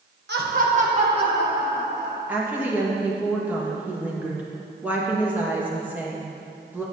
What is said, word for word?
After the young people were gone, he lingered, wiping his eyes and saying, "Blood